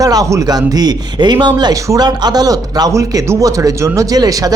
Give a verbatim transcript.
রাহুল গান্ধী। এই মামলায় সুরাট আদালত রাহুলকে দু বছরের জন্য জেলের সাজা